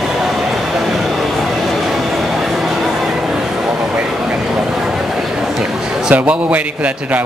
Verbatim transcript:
So while we're waiting for that to dry,